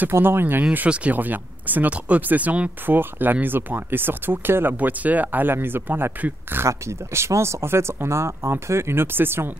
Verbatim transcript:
Cependant, il y a une chose qui revient, c'est notre obsession pour la mise au point et surtout quel boîtier a la mise au point la plus rapide. Je pense en fait on a un peu une obsession